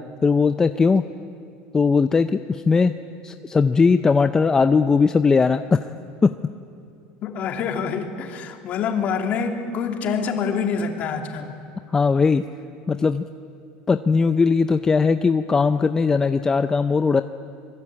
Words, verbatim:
फिर बोलता है क्यों, तो वो बोलता है कि उसमें सब्जी टमाटर आलू गोभी सब ले आना। अरे भाई, मतलब मरने कोई चैन से मर भी नहीं सकता है आजकल। हाँ भाई, मतलब पत्नियों के लिए तो क्या है कि वो काम करने ही जाना कि चार काम और उड़ा